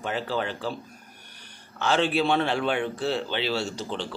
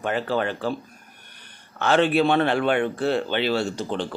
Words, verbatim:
பழக்க வழக்கம் ஆரோக்கியமான நல்வாழ்வுக்கு வழிவகுத்து கொடுக்கும்.